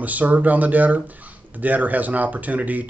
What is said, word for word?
was served on the debtor. The debtor has an opportunity